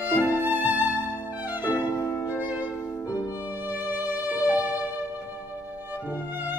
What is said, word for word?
(no speech)